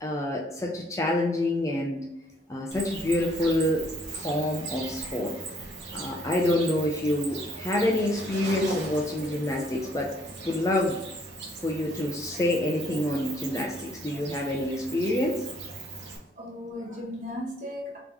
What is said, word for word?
uh, such a challenging and uh, such a beautiful form of sport. Uh, I don't know if you have any experience in watching gymnastics, but would love for you to say anything on gymnastics. Do you have any experience? Oh, gymnastic.